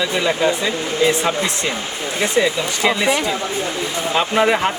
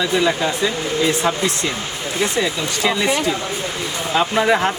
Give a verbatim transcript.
লেখা আছে এই ছাব্বিশ সেম, ঠিক আছে, একদম স্টেনলেস স্টিল। আপনার হাত